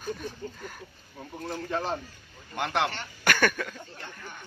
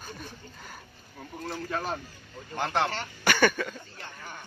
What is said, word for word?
Mumpung belum jalan. Mantap.